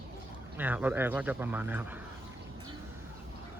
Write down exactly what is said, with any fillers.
เนี่ยรถแอร์ก็จะประมาณนี้ครับ